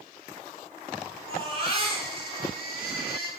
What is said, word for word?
(no speech)